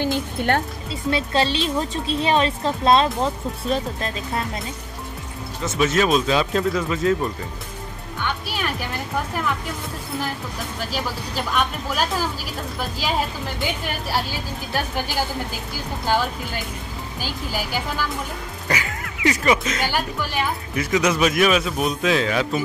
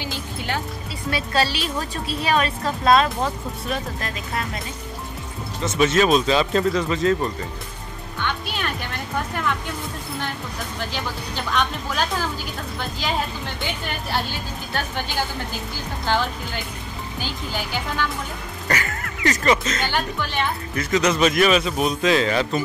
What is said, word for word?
नहीं खिला, इसमें कली हो चुकी है और इसका फ्लावर बहुत खूबसूरत होता है, देखा है मैंने। दस बजिया बोलते हैं, आपके यहाँ भी दस बजिया ही बोलते हैं? आपके यहाँ क्या, मैंने फर्स्ट टाइम आपके मुंह से सुना है तो दस बजिया बोलते थे। जब आपने बोला था ना मुझे कि दस बजिया है तो मैं वेट कर रही थी अगले दिन की दस बजेगा तो मैं देखती हूँ इसका फ्लावर खिल रहा है कि नहीं। नहीं खिला है, कैसा नाम बोले? इसको गलत बोले आप, इसको दस बजिया वैसे बोलते हैं यार तुम।